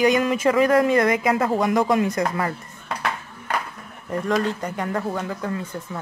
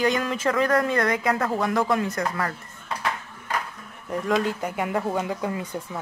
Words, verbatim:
Oyen mucho ruido, de mi bebé que anda jugando con mis esmaltes. Es Lolita que anda jugando con mis esmaltes.